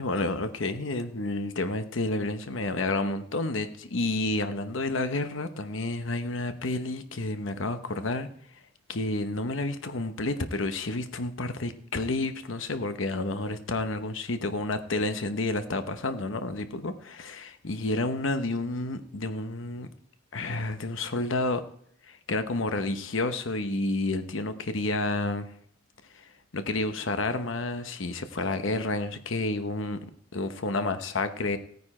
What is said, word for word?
Bueno, ok, el tema este de la violencia me, me agrada un montón. De hecho, y hablando de la guerra, también hay una peli que me acabo de acordar que no me la he visto completa, pero sí he visto un par de clips, no sé, porque a lo mejor estaba en algún sitio con una tele encendida y la estaba pasando, ¿no? Típico. Y era una de un, de un, ah, de un soldado que era como religioso y el tío no quería no quería usar armas y se fue a la guerra y no sé qué, y hubo un- hubo- fue una masacre.